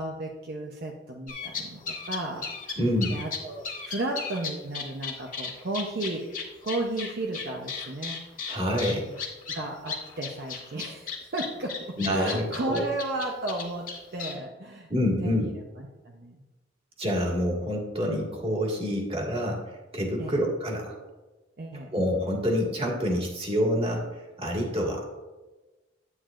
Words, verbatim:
バーベキューセットみたいなのとか、うん、であとフラットになるなんかこうコーヒーコーヒーフィルターですね、はい、があって最近なんかこれはと思って手に入れましたね。じゃあもう本当にコーヒーから手袋から、ええ、もう本当にキャンプに必要なありとは